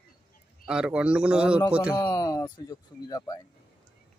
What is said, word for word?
আর অন্য কোনো সুযোগ সুবিধা পায়নি।